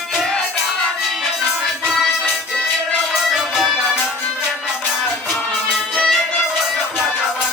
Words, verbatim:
(no speech)